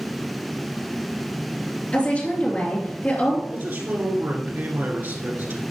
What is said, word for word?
As they turned away, the old... We'll just roll over and pay my respects to